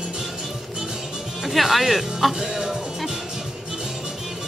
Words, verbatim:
I can't eat it. Oh.